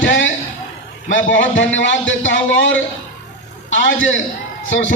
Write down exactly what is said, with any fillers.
मैं बहुत धन्यवाद देता हूँ। और आज